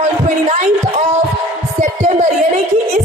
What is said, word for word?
twenty-ninth of September यानी कि इस